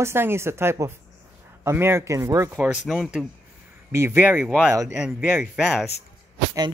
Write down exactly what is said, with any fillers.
Mustang is a type of American workhorse known to be very wild and very fast, and